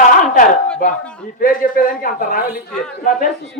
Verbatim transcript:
అంటారు. ఈ పేరు చెప్పేదానికి అంత రాగలిచ్చి. నా పేరు సుష్మా.